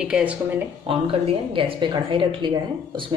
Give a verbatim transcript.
Gas को मैंने on कर दिया है। गैस पे कढ़ाई रख लिया है, उसमें